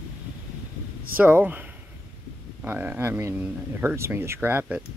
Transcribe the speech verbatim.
So, I, I mean, it hurts me to scrap it.